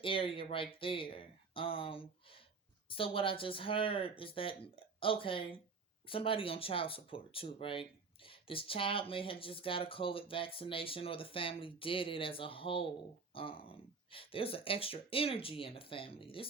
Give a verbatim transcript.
area right there. Um, so what I just heard is that, okay, somebody on child support too, right? This child may have just got a COVID vaccination, or the family did it as a whole. Um, there's an extra energy in the family. This